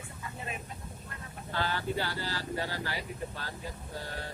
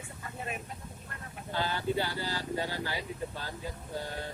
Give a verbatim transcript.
Uh, tidak ada kendaraan lain di depan, dia uh,